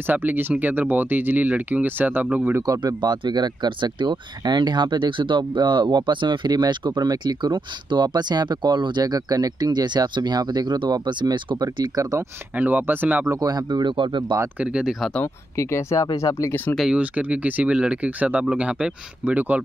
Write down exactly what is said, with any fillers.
इस एप्लीकेशन के अंदर बहुत ही इजीली लड़कियों के साथ आप लोग वीडियो कॉल पे बात वगैरह कर सकते हो। एंड यहाँ पे देख सकते हो अब वापस से मैं फ्री मैच के ऊपर मैं क्लिक करूँ तो वापस से यहाँ पे कॉल हो जाएगा कनेक्टिंग, जैसे आप सब यहाँ पे देख रहे हो। तो वापस से मैं इसके ऊपर क्लिक करता हूँ एंड वापस से मैं आप लोग को यहाँ पे वीडियो कॉल पे बात करके दिखाता हूँ कि कैसे आप इस एप्लीकेशन का यूज़ करके किसी भी लड़के के साथ आप लोग यहाँ पे वीडियो कॉल